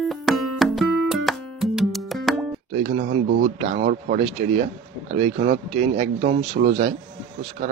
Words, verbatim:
তো এইখন এখন বহুত ডাঙৰ ফৰেষ্ট এৰিয়া আৰু এইখনত ট্ৰেইন একদম স্লো যায় খোজ